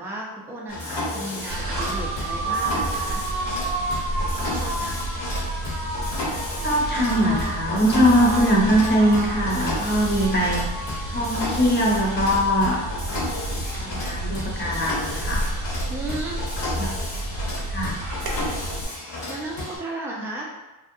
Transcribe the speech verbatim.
ว่าคุณอ้นนะคะจะมีงานอื่นอะไรบ้างนะคะชอบทำเหรอคะชอบสนามดนตรีค่ะก็มีไปท่องเที่ยวแล้วก็ดูปะการังค่ะอืมค่ะแล้วดูปะการังเหรอคะ